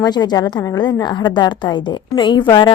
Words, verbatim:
ಸಾಮಾಜಿಕ ಜಾಲತಾಣಗಳಲ್ಲಿ ಹರಿದಾಡ್ತಾ ಇದೆ. ಇನ್ನು ಈ ವಾರ